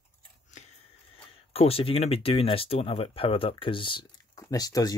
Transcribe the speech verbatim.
Of course, if you're going to be doing this, don't have it powered up, because this does